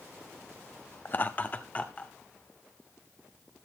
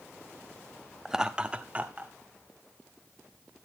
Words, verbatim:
(no speech)